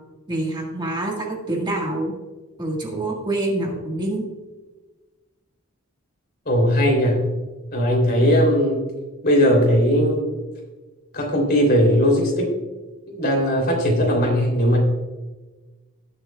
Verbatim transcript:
về hàng hóa ra các tuyến đảo ở chỗ quê em ở Quảng Ninh. Ồ hay nhỉ. Ờ, anh thấy um, bây giờ cái các công ty về logistics đang uh, phát triển rất là mạnh ấy. Nếu mà